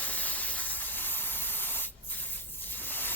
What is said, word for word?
(no speech)